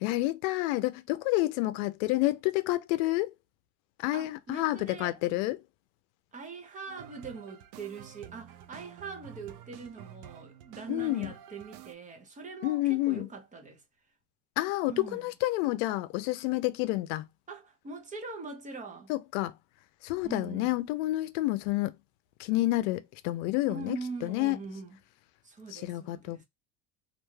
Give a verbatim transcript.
やりたい。どどこでいつも買ってる？ネットで買ってる？アイあ、ネッハーブで買っトでてる？アイハーブでも売ってるし、あ、アイハーブで売ってるのも旦那にやうん。ってみて、それもうんうんうん。結構良かったです。ああ、男のうん。人にもじゃあおすすめできるんだ。あ、もちろんもちろん。そっか。そうだよね。うん。男の人もその気になる人もいるうんうんよね、きっとね。うんうん。そうです白髪とそうです。